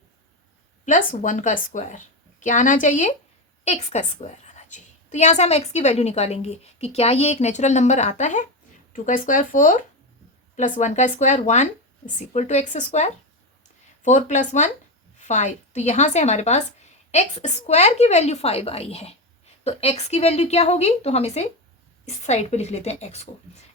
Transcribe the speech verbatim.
Plus one का square, क्या आना चाहिए, एक्स का स्क्वायर आना चाहिए। तो यहाँ से हम एक्स की वैल्यू निकालेंगे कि क्या ये एक नेचुरल नंबर आता है। टू का स्क्वायर फोर प्लस वन का square one is equal to x square, four plus one five. तो यहाँ से हमारे पास एक्स स्क्वायर की वैल्यू फाइव आई है। तो एक्स की वैल्यू क्या होगी, तो हम इसे इस साइड पे लिख लेते हैं एक्स को।